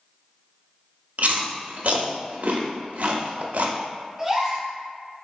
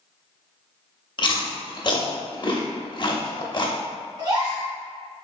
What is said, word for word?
(no speech)